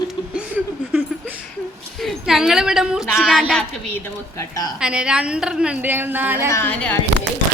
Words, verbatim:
ഞങ്ങളിവിടെ മുറിച്ച് വീതം വെക്കട്ടോ. അങ്ങനെ രണ്ടെണ്ണം ഉണ്ട്. ഞങ്ങൾ നാലാളുണ്ട്.